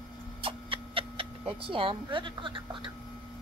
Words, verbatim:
E ti amo.